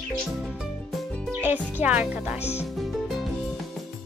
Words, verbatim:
Eski arkadaş.